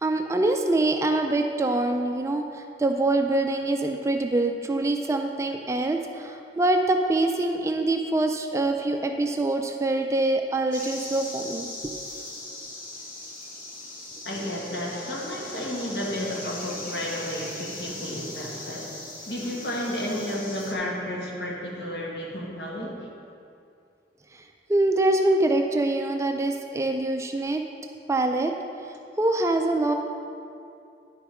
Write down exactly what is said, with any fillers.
Um, honestly, I'm a bit torn. You know, the world building is incredible, truly something else. But the pacing in the first uh, few episodes felt a, a little slow for me. I get that. Sometimes I need a bit of a hook right away to keep me invested. Did you find any of the characters particularly compelling? Hmm, there's one character, you know, that is illusionate pilot who has a lot